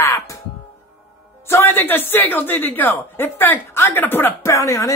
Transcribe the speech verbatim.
up. So I think the seagulls need to go. In fact, I'm gonna put a bounty on it.